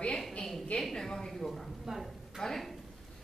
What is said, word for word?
bien en qué nos hemos equivocado. Vale. ¿Vale?